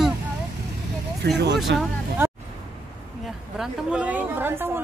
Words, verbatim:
C'est rouge, hein. Berantem mulu, berantem mulu.